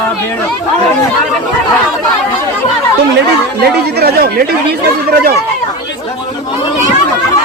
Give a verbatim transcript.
तुम ladies ladies इधर आ जाओ, लेडीज बीच में इधर आ जाओ।